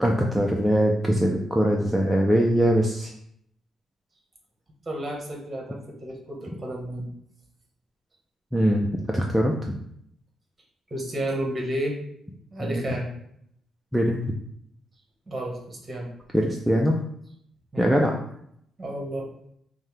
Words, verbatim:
أكتر لاعب كسب الكرة الذهبية ميسي. أكتر لاعب سجل أهداف في تاريخ كرة القدم مين؟ مم. الاختيارات. كريستيانو، بيليه، علي خان. بيلي. غلط، كريستيانو. كريستيانو. يا مم. جدع. اه والله.